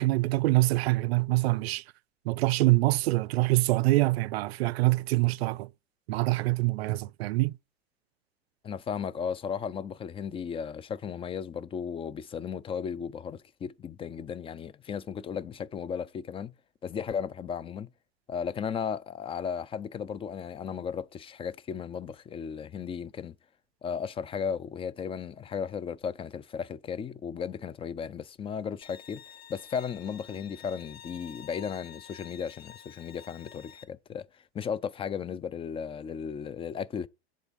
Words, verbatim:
كأنك بتاكل نفس الحاجة، كأنك مثلا مش ما تروحش من مصر تروح للسعودية فيبقى في أكلات كتير مشتركة ما عدا الحاجات المميزة، فاهمني؟ انا فاهمك. اه صراحة المطبخ الهندي آه، شكله مميز برضو، وبيستخدموا توابل وبهارات كتير جدا جدا. يعني في ناس ممكن تقولك بشكل مبالغ فيه كمان، بس دي حاجة انا بحبها عموما. آه، لكن انا على حد كده برضو، انا يعني انا ما جربتش حاجات كتير من المطبخ الهندي. يمكن آه، اشهر حاجة وهي تقريبا الحاجة الوحيدة اللي جربتها كانت الفراخ الكاري، وبجد كانت رهيبة يعني. بس ما جربتش حاجة كتير. بس فعلا المطبخ الهندي فعلا دي بعيدا عن السوشيال ميديا، عشان السوشيال ميديا فعلا بتوريك حاجات آه، مش ألطف حاجة بالنسبة لل... لل... للأكل